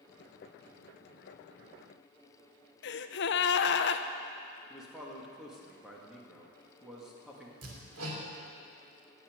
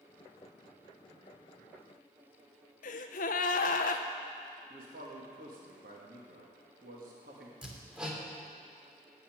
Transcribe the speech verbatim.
He was followed closely by the Negro, who was puffing